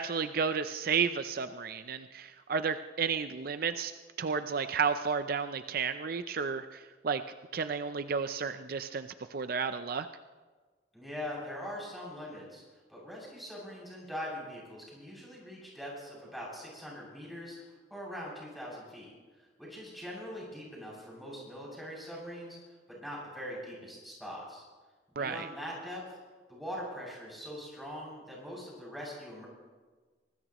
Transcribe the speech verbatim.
actually go to save a submarine? And are there any limits towards like how far down they can reach, or like can they only go a certain distance before they're out of luck? Yeah, there are some limits, but rescue submarines and diving vehicles can usually reach depths of about six hundred meters or around two thousand feet, which is generally deep enough for most military submarines, but not the very deepest spots. Right. Beyond that depth, the water pressure is so strong that most of the rescue